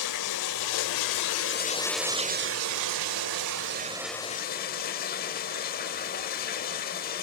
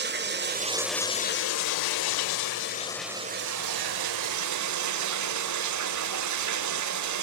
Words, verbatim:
(no speech)